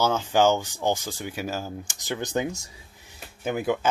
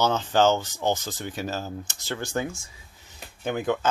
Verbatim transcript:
on-off valves also so we can um, service things. Then we go out